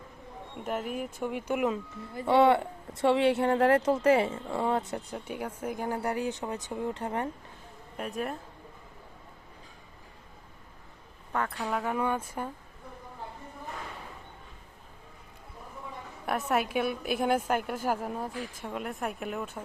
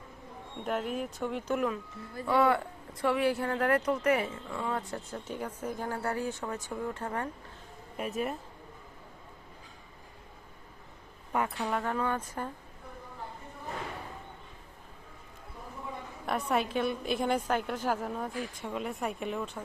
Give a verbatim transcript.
দাঁড়িয়ে ছবি তুলুন। ও ছবি এখানে দাঁড়িয়ে তুলতে? ও আচ্ছা আচ্ছা ঠিক আছে, এখানে দাঁড়িয়ে সবাই ছবি উঠাবেন। এই যে পাখা লাগানো আছে, আর সাইকেল, এখানে সাইকেল সাজানো আছে, ইচ্ছা করলে সাইকেলে ওঠা